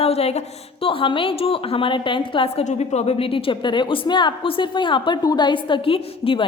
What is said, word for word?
हो जाएगा। तो हमें जो हमारा टेंथ क्लास का जो भी प्रोबेबिलिटी चैप्टर है उसमें आपको सिर्फ यहाँ पर टू डाइस तक ही गिवन